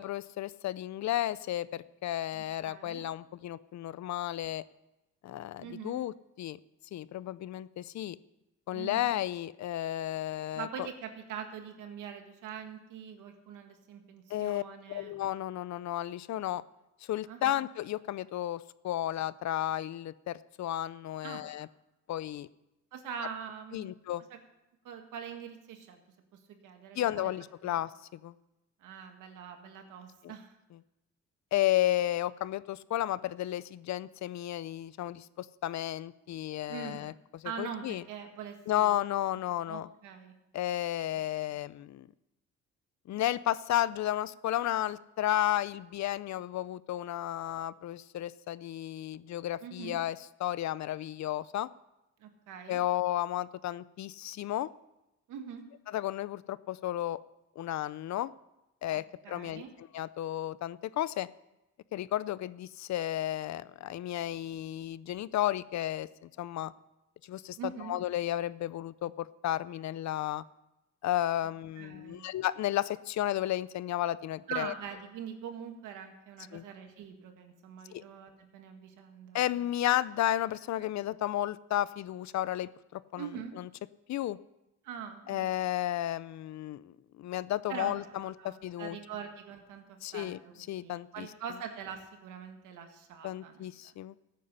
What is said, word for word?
professoressa di inglese perché era Okay. quella un pochino più normale, ehm, di Mh-mh. tutti. Sì, probabilmente sì. Con Mh-mh. lei, Ma ehm, poi ti è co capitato di cambiare docenti? Qualcuno adesso è in Ehm, pensione? no, no, no, no, no, al liceo no. Ah-ah. Soltanto io ho cambiato scuola tra il terzo anno e Ah. poi quarto e Cosa mhmm, quinto. cosa co quale indirizzo hai scelto, se posso chiedere? Io andavo al Quale liceo facoltà? classico. Ah, bella bella tosta. Sì, sì. Ehm, ho cambiato scuola, ma per delle esigenze mie di diciamo di spostamenti Mh. e cose Ah, non così. perché No, volessi no, no, no. okay. Ehm, nel passaggio da una scuola a un'altra, il biennio avevo avuto una professoressa di geografia Mh-mh. e storia meravigliosa, che Okay. ho amato tantissimo. È Mh-mh. stata con noi purtroppo solo un anno, ehm, che però mi ha Okay. insegnato tante cose e che ricordo che disse ai miei genitori che se insomma ci fosse stato Mh-mh. modo lei avrebbe voluto portarmi nella uhm, Okay. nella nella sezione dove lei insegnava latino e Ah, greco. vedi, quindi comunque era anche una Sì. cosa reciproca, insomma, vi Sì. trovavate bene a vicenda. E mi ha da è una persona che mi ha data molta fiducia, ora lei purtroppo non non Mh-mh. c'è più. Ah. Ehm, mi ha dato Però molta, molta insomma la fiducia. ricordi con tanto Sì, affetto, sì, quindi qualcosa tantissimo. te l'ha sicuramente lasciata, nel sen Tantissimo.